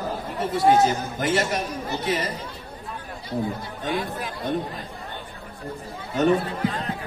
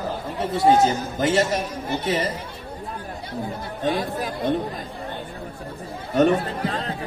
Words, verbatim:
हमको कुछ नहीं चाहिए, भैया का ओके है। Hello hello hello